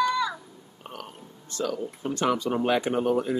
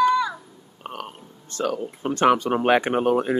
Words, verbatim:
Um, so sometimes when I'm lacking a little energy,